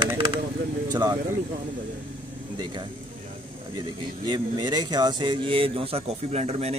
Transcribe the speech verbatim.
चला देखा है। अब ये देखिए, ये मेरे ख्याल से ये जो सा कॉफ़ी ब्लेंडर मैंने